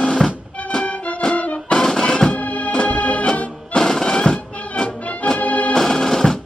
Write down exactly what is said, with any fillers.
(no speech)